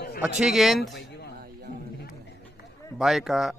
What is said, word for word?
अच्छी गेंद, बाय का